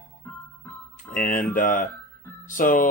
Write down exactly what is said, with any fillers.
And uh, so